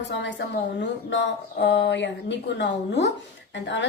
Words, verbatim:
समयसम्म हुनु न या निको नहुनु अनि